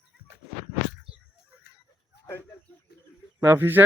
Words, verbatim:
না ফিশার